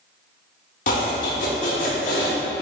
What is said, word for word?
(no speech)